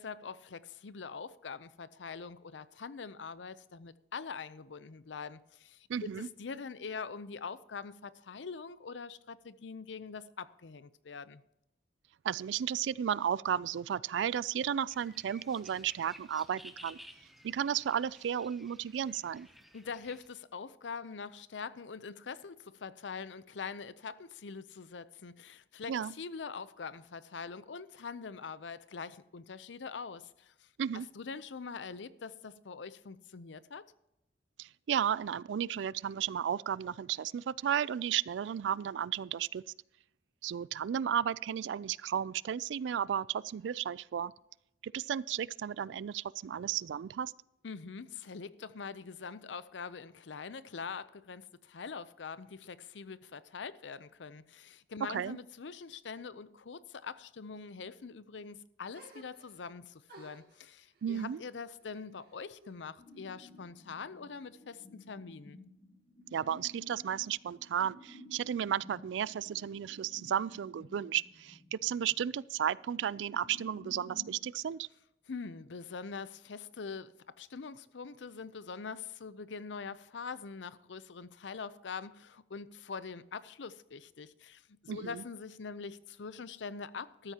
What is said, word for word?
Deshalb oft flexible Aufgabenverteilung oder Tandemarbeit, damit alle eingebunden bleiben. Geht es Mhm. dir denn eher um die Aufgabenverteilung oder Strategien gegen das Abgehängt-Werden? Also mich interessiert, wie man Aufgaben so verteilt, dass jeder nach seinem Tempo und seinen Stärken arbeiten kann. Wie kann das für alle fair und motivierend sein? Da hilft es, Aufgaben nach Stärken und Interessen zu verteilen und kleine Etappenziele zu setzen. Ja. Flexible Aufgabenverteilung und Tandemarbeit gleichen Unterschiede aus. Hast Mhm. du denn schon mal erlebt, dass das bei euch funktioniert hat? Ja, in einem Uni-Projekt haben wir schon mal Aufgaben nach Interessen verteilt und die Schnelleren haben dann andere unterstützt. So Tandemarbeit kenne ich eigentlich kaum, stellt sie mir aber trotzdem hilfreich vor. Gibt es denn Tricks, damit am Ende trotzdem alles zusammenpasst? Mhm. Zerleg doch mal die Gesamtaufgabe in kleine, klar abgegrenzte Teilaufgaben, die flexibel verteilt werden können. Okay. Gemeinsame Zwischenstände und kurze Abstimmungen helfen übrigens, alles wieder zusammenzuführen. Wie habt ihr Mhm. das denn bei euch gemacht? Eher spontan oder mit festen Terminen? Ja, bei uns lief das meistens spontan. Ich hätte mir manchmal mehr feste Termine fürs Zusammenführen gewünscht. Gibt es denn bestimmte Zeitpunkte, an denen Abstimmungen besonders wichtig sind? Hm, besonders feste Abstimmungspunkte sind besonders zu Beginn neuer Phasen nach größeren Teilaufgaben und vor dem Abschluss wichtig. So lassen Mhm. sich nämlich Zwischenstände abgleichen